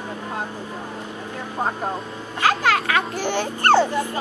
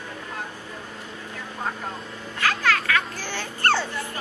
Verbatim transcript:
Paco. I got Paco too.